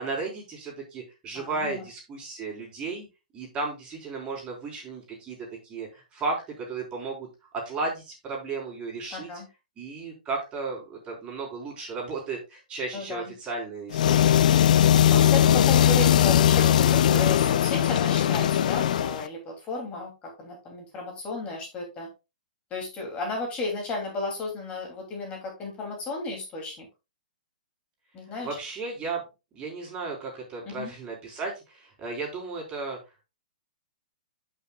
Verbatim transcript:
А на "Реддите" всё-таки живая А. дискуссия людей, и там действительно можно вычленить какие-то такие факты, которые помогут отладить проблему, её решить, Ага. и как-то это намного лучше работает чаще, Ну чем да. официальные А, кстати, по поводу "Реддита", вообще вот эта уже соцсеть она считается, да, или платформа, как она там, информационная, что это? То есть, э, она вообще изначально была создана вот именно как информационный источник? Не знаешь? Вообще, я я не знаю, как это Мгм. правильно описать. Э, я думаю, это